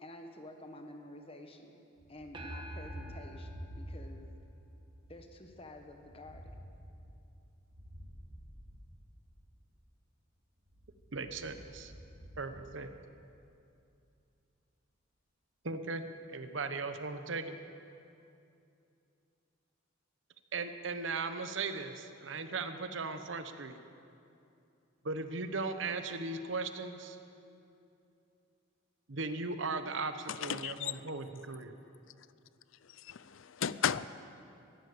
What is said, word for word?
and I need to work on my memorization and my presentation, because there's two sides of the garden. Makes sense. Perfect sense. Okay. Anybody else want to take it? And and now I'm gonna say this, and I ain't trying to put y'all on Front Street, but if you don't answer these questions, then you are the obstacle in your own poetry career.